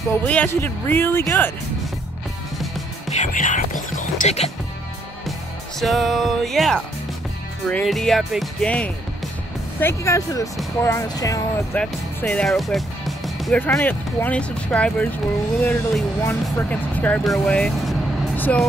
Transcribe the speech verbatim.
Well, we actually did really good. We are being able to pull the golden ticket. So, yeah. Pretty epic game. Thank you guys for the support on this channel. Let's say that real quick. We're trying to get twenty subscribers. We're literally one freaking subscriber away. So